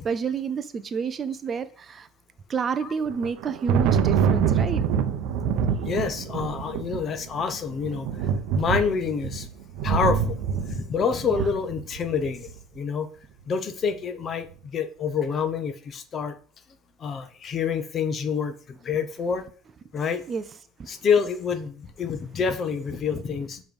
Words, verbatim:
especially in the situations where clarity would make a huge difference, right? Yes, uh, you know, that's awesome. You know, mind reading is powerful, but also a little intimidating. You know, don't you think it might get overwhelming if you start uh, hearing things you weren't prepared for, right? Yes. Still, it would it would definitely reveal things